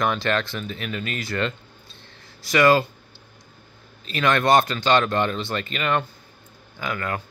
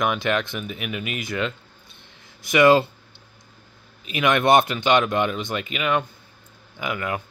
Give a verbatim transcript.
contacts into Indonesia. So, you know, I've often thought about it. It was like, you know, I don't know.